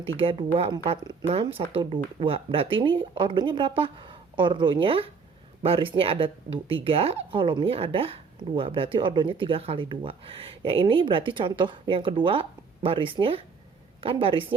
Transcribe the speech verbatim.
tiga, dua, empat, enam, satu, dua. Berarti ini ordonya berapa? Ordonya barisnya ada tiga, kolomnya ada dua. Berarti ordonya tiga kali dua. Yang ini berarti contoh yang kedua, barisnya kan barisnya